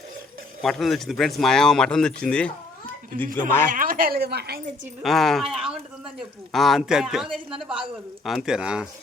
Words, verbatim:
Mutton తెచ్చింది friends, మా అమ్మ మటన్ తెచ్చింది. ఇది అంతే అంతే అంతేనా?